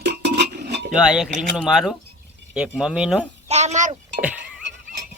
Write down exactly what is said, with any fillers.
જો આ એક રીંગણું મારું, એક મમ્મીનું, મારું